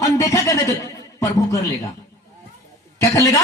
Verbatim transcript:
अनदेखा करने तो प्रभु कर लेगा। क्या कर लेगा?